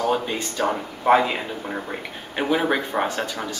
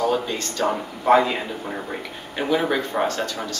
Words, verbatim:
solid base done by the end of winter break. And winter break for us, that's around December